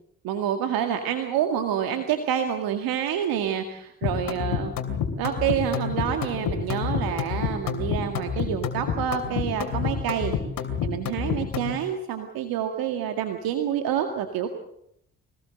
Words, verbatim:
Mọi người có thể là ăn uống, mọi người ăn trái cây, mọi người hái nè, rồi, ờ, đó, cái hôm đó nha, mình nhớ là á mình đi ra ngoài cái vườn cóc á, cái, a, có mấy cây thì mình hái mấy trái xong cái vô cái, a, đâm một chén muối ớt, rồi, kiểu